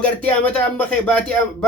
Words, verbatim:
gartee amata amma kee baatii